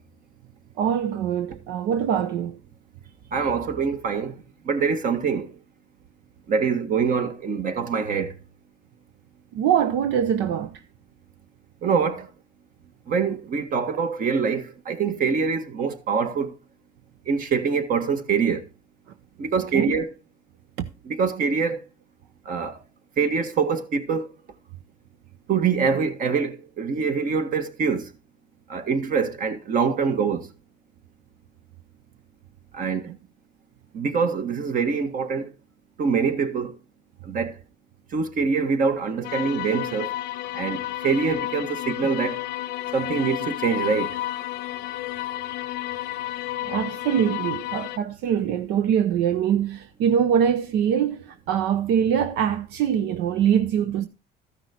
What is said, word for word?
All good. Uh, what about you? I'm also doing fine, but there is something that is going on in back of my head. What? What is it about? You know what? When we talk about real life, I think failure is most powerful in shaping a person's career because Okay. career because career uh, failures focus people to re-evaluate, re-evaluate their skills, uh, interest, and long-term goals. And because this is very important to many people that choose career without understanding themselves, and failure becomes a signal that something needs to change, right? Absolutely, uh, absolutely. I totally agree. I mean, you know what I feel? Uh, failure actually, you know, leads you to